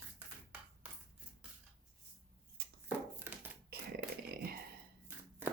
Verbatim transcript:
Okay.